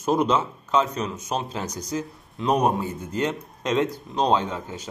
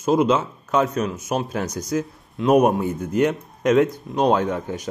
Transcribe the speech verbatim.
Soruda Calfeon'un son prensesi Nova mıydı diye. Evet, Nova'ydı arkadaşlar.